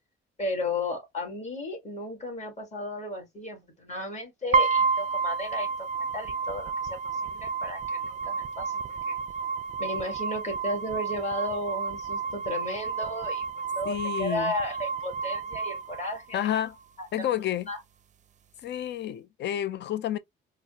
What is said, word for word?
Pero a mí nunca me ha pasado algo así, afortunadamente, y toco madera y toco metal y todo lo que sea posible para que nunca me pase, porque me imagino que te has de haber llevado un susto tremendo y pues luego te Sí, queda la impotencia y el coraje de ajá. Es como hacer que, nada. sí, eh, justamente.